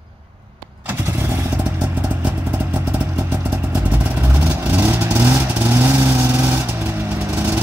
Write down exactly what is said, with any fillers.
(no speech)